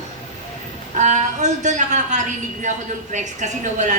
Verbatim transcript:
Uh, although nakakarinig na ako ng Prex kasi nawala